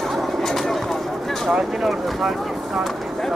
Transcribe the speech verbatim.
Sakin orada, sakin, sakin.